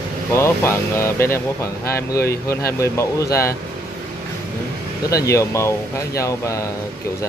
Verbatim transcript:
Có khoảng bên em có khoảng hai mươi hơn hai mươi mẫu da, rất là nhiều màu khác nhau và kiểu dáng